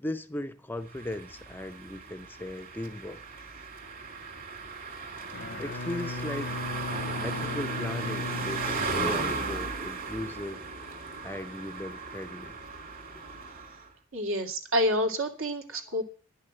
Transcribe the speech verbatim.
This builds confidence and we can say teamwork. It feels like ethical planning makes A I more inclusive and human friendly. Yes, I also think school